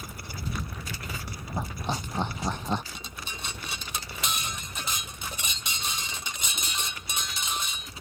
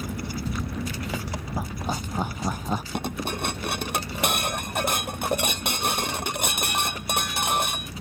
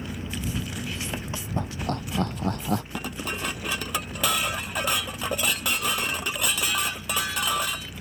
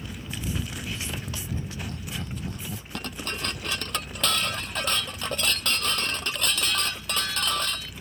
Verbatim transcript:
(no speech)